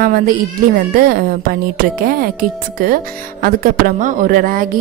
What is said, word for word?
நான் வந்து இட்லி வந்து பண்ணிட்டு இருக்கேன் கிட்ஸ்க்கு. அதுக்கு அப்புறமா ஒரு ராகி